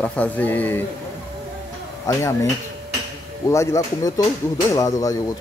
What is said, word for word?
para fazer alinhamento. O lado de lá comeu todos, dos dois lados, o lado do outro.